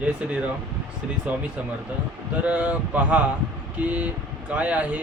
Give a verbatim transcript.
जय श्रीराम, श्री स्वामी समर्थ। तर पहा की काय आहे